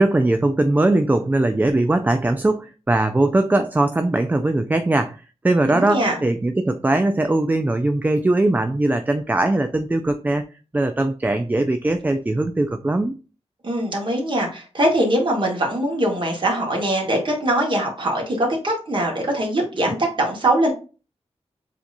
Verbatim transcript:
rất là nhiều thông tin mới liên tục nên là dễ bị quá tải cảm xúc và vô thức á, so sánh bản thân với người khác nha. Thêm vào đó Đúng đó nha. thì những cái thuật toán nó sẽ ưu tiên nội dung gây chú ý mạnh như là tranh cãi hay là tin tiêu cực nè, nên là tâm trạng dễ bị kéo theo chiều hướng tiêu cực lắm. Ừm, đồng ý nha. Thế thì nếu mà mình vẫn muốn dùng mạng xã hội nè để kết nối và học hỏi thì có cái cách nào để có thể giúp giảm tác động xấu lên